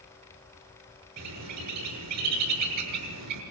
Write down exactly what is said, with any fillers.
(no speech)